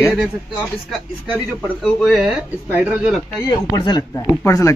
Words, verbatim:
ये देख सकते हो आप, इसका इसका भी जो वो है स्पाइडर जो लगता है ये ऊपर से लगता है, ऊपर से लगता है।